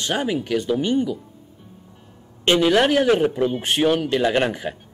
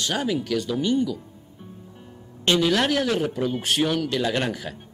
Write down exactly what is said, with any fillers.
saben que es domingo. En el área de reproducción de la granja